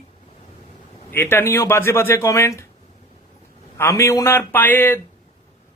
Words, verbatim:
এটা নিয়েও বাজে বাজে কমেন্ট। আমি ওনার পায়ে